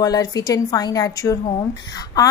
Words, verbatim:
all are fit and fine at your home.